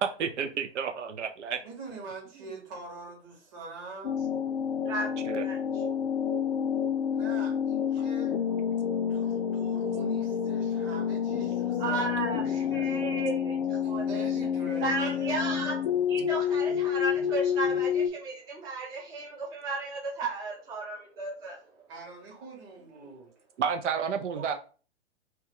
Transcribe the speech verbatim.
دیگه واقعا میدونی من چیه تارا رو دوست دارم؟ رفتنش نه اینکه تو درو نیستش، همه چیز دوست دارم. خیلی خوده برام یاد این دختر ترانه تو عشق ابدی که میدیدیم فرده هی میگفتیم برای یاد تارا میدازه. ترانه کدوم بود؟ من ترانه پونزده